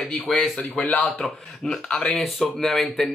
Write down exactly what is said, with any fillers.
di questo, di quell'altro, avrei messo veramente